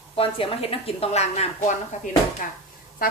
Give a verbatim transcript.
ก่อนเสียมาเฮ็ดน้ำกินต้องล้างน้ำก่อนเนาะค่ะพี่น้องค่ะ